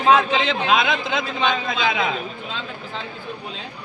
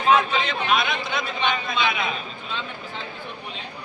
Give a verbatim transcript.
भारत रत्न मांगा जा रहा है।